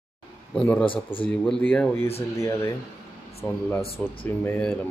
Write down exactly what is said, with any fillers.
Bueno, raza, pues se llegó el día. Hoy es el día de... Son las ocho y media de la mañana.